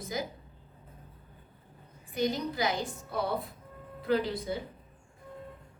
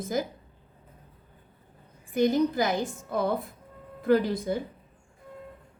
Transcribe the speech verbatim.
producer, selling price of producer